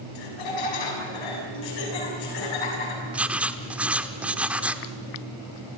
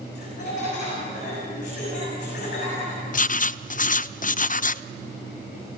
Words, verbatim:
(no speech)